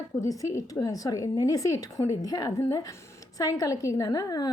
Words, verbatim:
ಕುದಿಸಿ ಇಟ್ಟು ಸಾರಿ ನೆನೆಸಿ ಇಟ್ಕೊಂಡಿದ್ದೆ ಅದನ್ನು ಸಾಯಂಕಾಲಕ್ಕೆ ಈಗ ನಾನು